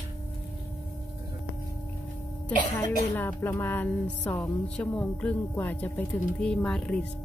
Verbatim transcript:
จะใช้เวลาประมาณสองชั่วโมงครึ่งกว่าจะไปถึงที่มาดริด